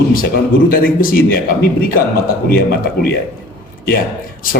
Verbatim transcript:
Misalkan guru teknik mesin, ya kami berikan mata kuliah-mata kuliah. Ya,